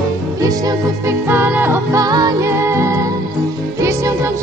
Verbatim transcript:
Pieśnią ku chwie chwale, o Panie, pieśnią tą